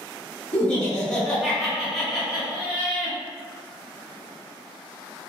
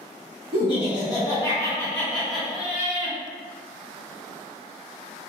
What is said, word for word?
(no speech)